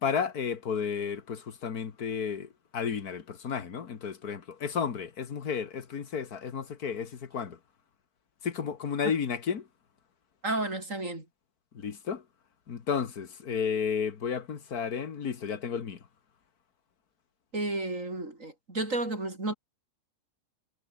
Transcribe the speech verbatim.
para eh, poder, pues justamente adivinar el personaje, ¿no? Entonces, por ejemplo, es hombre, es mujer, es princesa, es no sé qué, es y sé cuándo. Sí, como, como una adivina quién. Ah, bueno, está bien. ¿Listo? Entonces, eh, voy a pensar en... Listo, ya tengo el mío. Eh, eh, yo tengo que pensar, no